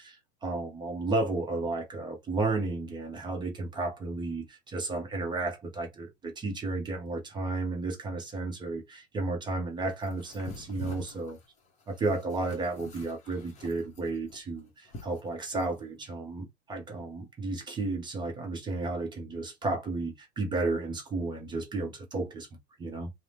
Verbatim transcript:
um, um, level of like uh, learning and how they can properly just um, interact with like the, the teacher and get more time in this kind of sense or get more time in that kind of sense, you know. So I feel like a lot of that will be a really good way to help like salvage um like um these kids like understanding how they can just properly be better in school and just be able to focus more, you know.